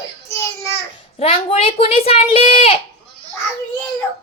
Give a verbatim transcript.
रांगोळी कुणी सांडली?